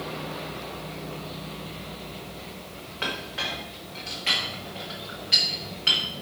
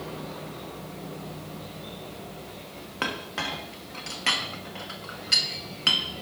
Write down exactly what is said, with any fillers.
(no speech)